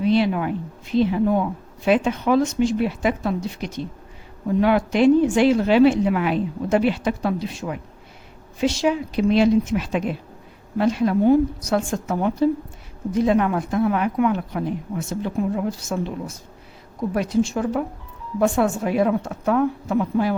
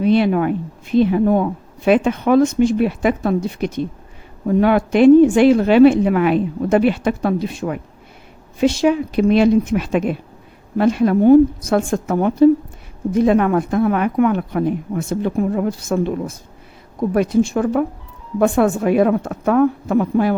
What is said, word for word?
وهي نوعين، فيها نوع فاتح خالص مش بيحتاج تنظيف كتير، والنوع التاني زي الغامق اللي معايا وده بيحتاج تنظيف شوية. فشة الكمية اللي انت محتاجاها، ملح، ليمون، صلصة طماطم، ودي اللي انا عملتها معاكم على القناة وهسيب لكم الرابط في صندوق الوصف. كوبايتين شوربة، بصلة صغيرة متقطعة، طماطمية